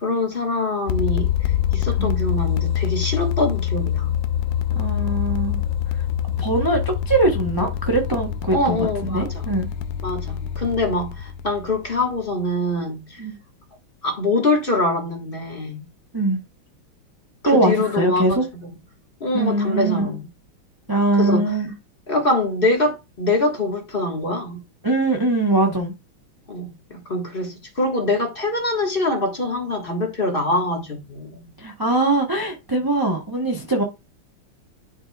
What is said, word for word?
그런 사람이 있었던 기억은 나는데 되게 싫었던 기억이 나. 어... 번호에 쪽지를 줬나? 그랬던 거였던 어, 것 같은데? 맞아. 응. 맞아. 근데 막 난 그렇게 하고서는 아, 못 올 줄 알았는데 응. 그 뒤로도 왔어요, 와가지고 어, 음... 담배 사러. 아... 그래서 약간 내가 내가 더 불편한 거야. 응, 응, 맞아. 어, 약간 그랬었지. 그리고 내가 퇴근하는 시간에 맞춰서 항상 담배 피러 나와가지고. 아, 대박. 언니 진짜 막